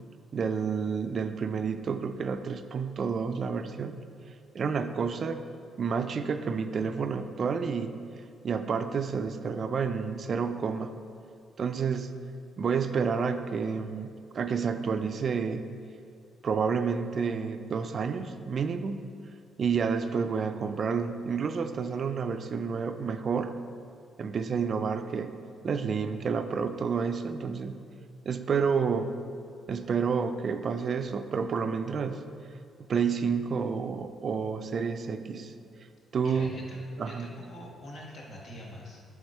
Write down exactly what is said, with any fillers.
del, del primerito, creo que era tres punto dos la versión. Era una cosa más chica que mi teléfono actual y, y aparte se descargaba en cero coma. Entonces voy a esperar a que, a que se actualice probablemente dos años mínimo y ya después voy a comprarlo. Incluso hasta sale una versión nueva, mejor, empieza a innovar, que la Slim, que la Pro, todo eso. Entonces espero, espero que pase eso, pero por lo mientras Play cinco o, o Series X. Tú... Fíjate, yo, yo tengo una alternativa más.